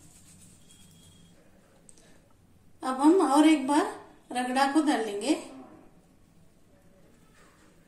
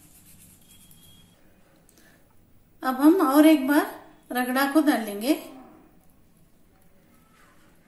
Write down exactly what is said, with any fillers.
अब हम और एक बार रगड़ा को डालेंगे।